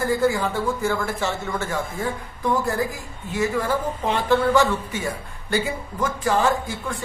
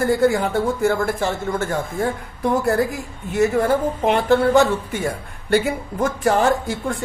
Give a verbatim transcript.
लेकर यहाँ तक वो तेरह बटे चार किलोमीटर जाती है। तो वो कह रहे कि ये जो है ना वो पाँच मिनट बाद रुकती है, लेकिन वो चार इक्वल